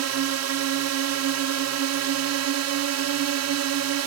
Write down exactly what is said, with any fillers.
(no speech)